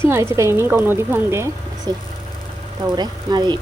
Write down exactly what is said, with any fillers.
ꯁꯤꯡꯉꯥꯏꯁꯦ ꯀꯩ ꯃꯃꯤꯡ ꯀꯧꯅꯣꯗꯤ ꯈꯪꯗꯦ ꯑꯁꯤ ꯇꯧꯔꯦ ꯉꯥꯔꯤ